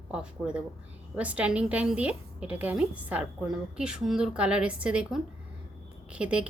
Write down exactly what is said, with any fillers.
Of করে দেবো। এবার স্ট্যান্ডিং টাইম দিয়ে এটাকে আমি সার্ভ করে নেবো। কি সুন্দর কালার এসছে দেখুন, খেতে